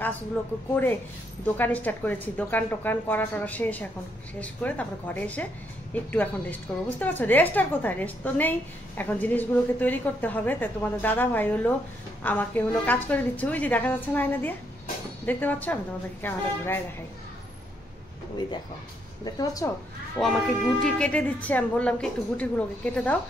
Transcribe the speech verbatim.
কাজগুলো করে দোকান স্টার্ট করেছি, দোকান টোকান করা টরা শেষ, এখন শেষ করে তারপর ঘরে এসে একটু এখন রেস্ট করবো, বুঝতে পারছো? রেস্ট আর কোথায়, রেস্ট তো নেই, এখন জিনিসগুলোকে তৈরি করতে হবে। তাই তোমাদের দাদা ভাই হলো আমাকে হলো কাজ করে দিচ্ছে, ওই যে দেখা যাচ্ছে না আয়না দিয়ে, দেখতে পাচ্ছ? আমি তোমাদেরকে ক্যামেরা ঘুরায় দেখাই, ওই দেখো, দেখতে পাচ্ছ? ও আমাকে গুটি কেটে দিচ্ছে, আমি বললাম কি একটু গুটিগুলোকে কেটে দাও,